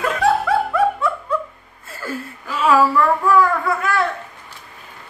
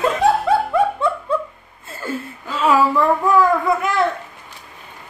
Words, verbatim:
Oh, my God,